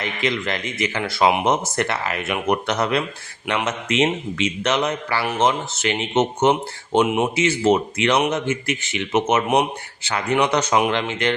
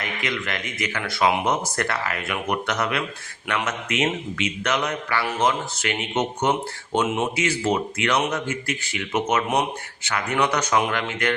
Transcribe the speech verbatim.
Cycle rally যেখানে সম্ভব সেটা আয়োজন করতে হবে। নাম্বার তিন, বিদ্যালয় প্রাঙ্গণ, শ্রেণীকক্ষ ও নোটিশ বোর্ড তিরঙ্গা ভিত্তিক শিল্পকর্ম স্বাধীনতা সংগ্রামীদের